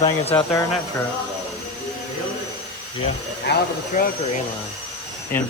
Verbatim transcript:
Thing that's out there in that truck. Yeah. Out of the truck or inline? In.